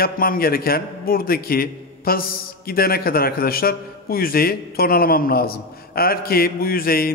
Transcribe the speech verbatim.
Yapmam gereken buradaki pas gidene kadar arkadaşlar bu yüzeyi tornalamam lazım. Eğer ki bu yüzeyi